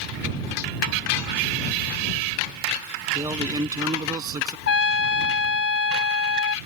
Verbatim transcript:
Fail the interminable success.